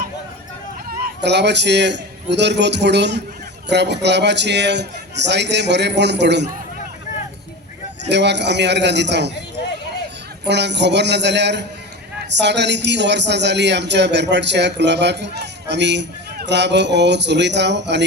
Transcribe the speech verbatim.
क्लबाचे उदरगत पडून क्लबाचे जायते बरेपण पडून देवाक आमी अर्गां दिता. कोणाक खबर ना जाल्यार साठ आनी तीन वर्सां जाली आमच्या बेरपाटच्या क्लबाक आमी क्लब हो चलयता आनी